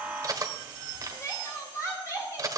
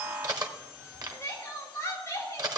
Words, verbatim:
They don't love me.